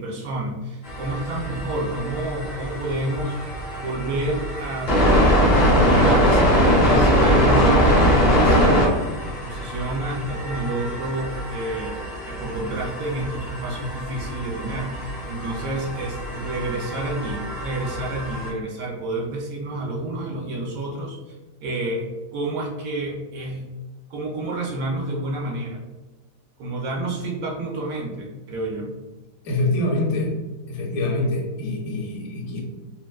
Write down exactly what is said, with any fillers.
Persona. ¿Cómo están mejor? ¿Cómo, cómo podemos volver a posición hasta con el logro eh, encontraste en estos espacios difíciles de tener? Entonces es regresar aquí, regresar aquí, regresar, poder decirnos a los unos y a los otros eh, cómo es que eh, cómo, cómo relacionarnos de buena manera, cómo darnos feedback mutuamente, creo yo. Efectivamente, efectivamente, y, y, y